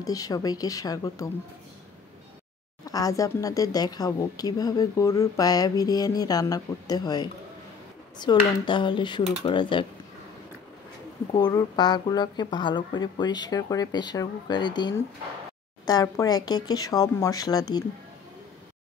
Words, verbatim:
আপনাদের সবাইকে স্বাগতম। আজ আপনাদের দেখাবো কিভাবে গরুর পায়া বিরিয়ানি রান্না করতে হয়। চলুন তাহলে শুরু করা যাক। গরুর পাগুলোকে ভালো করে পরিষ্কার করে প্রেসার কুকারে দিন। তারপর একে একে সব মশলা দিন।